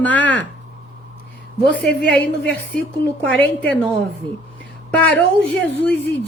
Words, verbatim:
Você vê aí no versículo quarenta e nove. Parou Jesus e